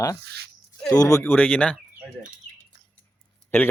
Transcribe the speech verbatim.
হ্যাঁ তো উড়বো উড়ে কি না